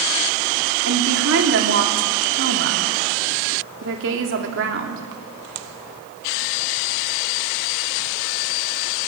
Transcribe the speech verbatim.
And behind them walked Helma, with her gaze on the ground.